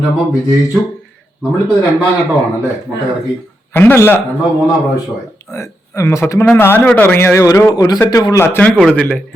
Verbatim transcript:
സംരംഭം വിജയിച്ചു. നമ്മളിപ്പോ രണ്ടാം ഘട്ടമാണ് അല്ലേ? മുട്ട ഇറക്കി രണ്ടല്ല രണ്ടോ മൂന്നോ പ്രാവശ്യമായി. സത്യം പറഞ്ഞാൽ നാല് വട്ടം ഇറങ്ങി. അതെ, ഒരു ഒരു സെറ്റ് ഫുൾ അച്ഛനക്ക് കൊടുത്തില്ലേ?